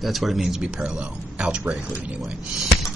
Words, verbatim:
That's what it means to be parallel, algebraically anyway.